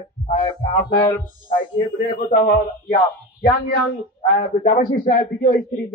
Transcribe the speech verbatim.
আপনার ইয়া young young Debashis সাহেব দ্বিতীয় স্ত্রী